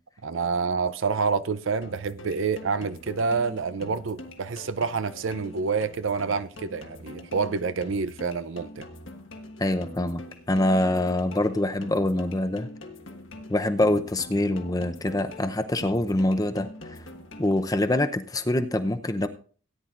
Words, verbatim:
انا بصراحة على طول فاهم بحب ايه اعمل كده، لان برضو بحس براحة نفسية من جوايا كده وانا بعمل كده، يعني الحوار بيبقى جميل فعلا وممتع. ايوه فاهمك، انا برضو بحب اوي الموضوع ده، وبحب اوي التصوير وكده، انا حتى شغوف بالموضوع ده. وخلي بالك التصوير انت ممكن لو